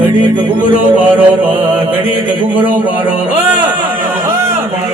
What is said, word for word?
ઘડીક ઘુમરો મારો માં ઘડીક ઘુમરો મારો